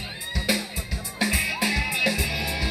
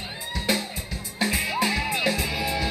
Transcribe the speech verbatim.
(no speech)